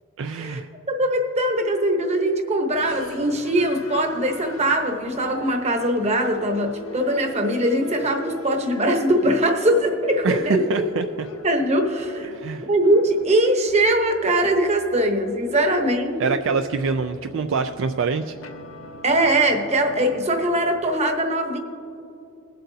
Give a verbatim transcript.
Eu comi tanta castanha, a gente comprava, assim, enchia os potes, daí sentava, a gente estava com uma casa alugada, tava, tipo, toda a minha família, a gente sentava com os potes debaixo do braço, assim, comendo caju. A gente encheu a cara de castanha, sinceramente. Era aquelas que vinham num, tipo num plástico transparente? É, é, que ela- é, só que ela era torrada novinha.